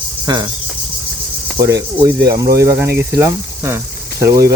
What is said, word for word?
হ্যাঁ, পরে ওই যে আমরা ওই বাগানে গেছিলাম, হ্যাঁ স্যার ওই